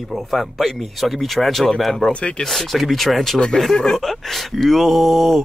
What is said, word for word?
bro, fam, bite me so I can be Tarantula Man, bro. Take it, take so I can be Tarantula Man, bro. Yo.